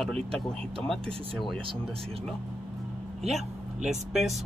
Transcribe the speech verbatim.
Farolita con jitomates y cebollas, un decir, ¿no? Y ya, les peso.